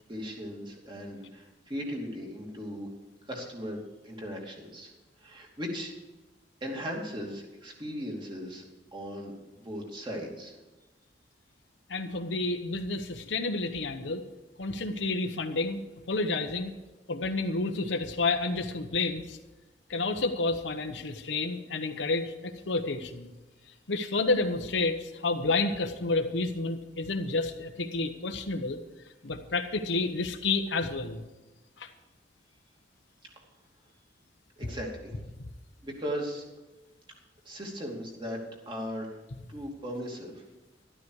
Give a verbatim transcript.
patience, and creativity into customer interactions, which enhances experiences on both sides. And from the business sustainability angle, constantly refunding, apologizing, or bending rules to satisfy unjust complaints can also cause financial strain and encourage exploitation, which further demonstrates how blind customer appeasement isn't just ethically questionable but practically risky as well. Exactly. Because systems that are too permissive